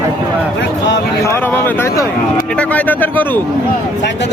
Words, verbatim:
খাওয়ার অভাবে, তাই তো? এটা কয় দাঁতের গরু?